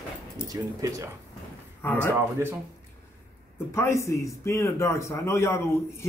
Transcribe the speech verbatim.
Get you in the picture. All right. Start off with this one. The Pisces, being a dark side. I know y'all gonna hit